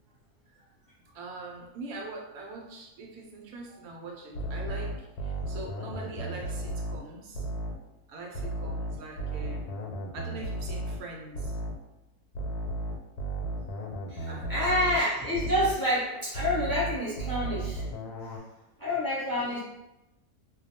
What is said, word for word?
Um, me, I watch. I watch. If it's interesting, I'll watch it. I like. So normally, I like sitcoms. I like sitcoms. Like, um, I don't know if you've seen Friends. Have you seen Ah, it's Friends? just like I don't know. That thing is clownish. I don't like clownish.